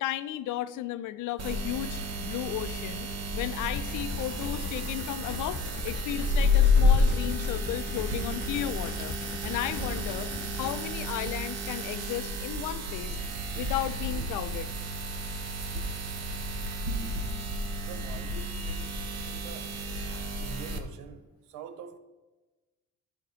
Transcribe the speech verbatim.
tiny dots in the middle of a huge blue ocean. When I see photos taken from above, it feels like a small green circle floating on clear water. And I wonder how many islands can exist in one place without being crowded. The Maldives is in the Indian Ocean, south of